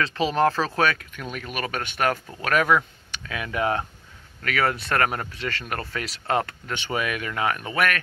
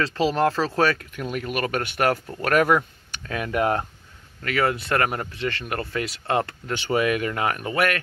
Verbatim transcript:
Just pull them off real quick. It's gonna leak a little bit of stuff, but whatever. And uh, I'm gonna go ahead and set them in a position that'll face up this way. They're not in the way.